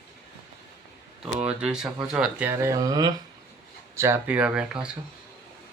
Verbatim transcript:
તો જોઈ શકો છો અત્યારે હું ચા પીવા બેઠો છું